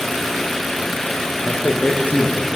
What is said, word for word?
That's the best thing.